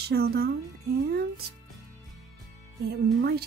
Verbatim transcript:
Sheldon, and a mighty